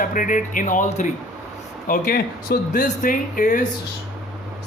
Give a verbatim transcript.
separated in all three. Okay, so this thing is